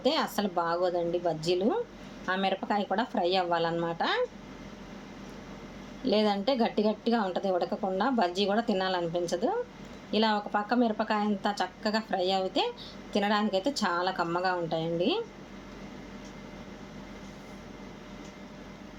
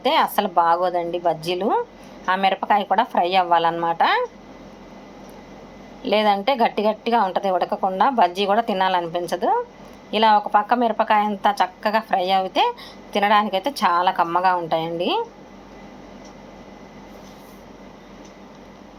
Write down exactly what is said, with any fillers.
అయితే అసలు బాగోదండి బజ్జీలు. ఆ మిరపకాయ కూడా ఫ్రై అవ్వాలన్నమాట, లేదంటే గట్టి గట్టిగా ఉంటుంది, ఉడకకుండా బజ్జీ కూడా తినాలనిపించదు. ఇలా ఒక పక్క మిరపకాయ అంతా చక్కగా ఫ్రై అయితే తినడానికైతే చాలా కమ్మగా ఉంటాయండి.